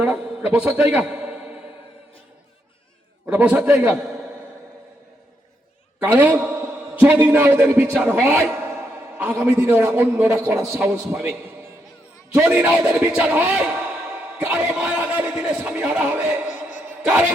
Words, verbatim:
ওটা বসার জায়গা, ওটা বসার জায়গা। কারণ যদি না ওদের বিচার হয় আগামী দিনে ওরা অন্যরা করার সাহস পাবে। যদি না ওদের বিচার হয় কারো মায়ের আগামী দিনে স্বামী হারা হবে, কারো